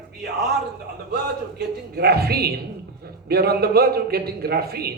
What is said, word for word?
We are on the verge of getting graphene. We are on the verge of getting graphene.